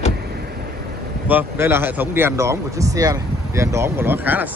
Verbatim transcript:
Vâng, đây là hệ thống đèn đóm của chiếc xe này. Đèn đóm của nó khá là